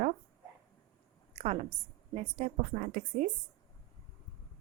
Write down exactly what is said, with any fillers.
of columns. Next type of matrix is